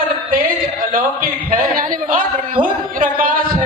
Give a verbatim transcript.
तेज अलौकिक है, अद्भुत प्रकाश है।